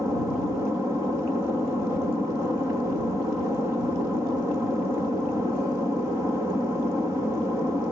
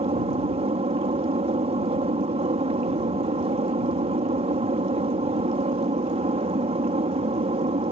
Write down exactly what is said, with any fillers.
(no speech)